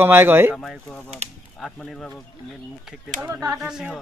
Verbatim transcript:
कमाएको है। कमाएको अब आत्मनिर्भर मुख्य पेसा कृषि हो।